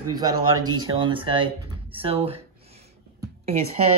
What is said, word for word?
We've got a lot of detail on this guy. So his head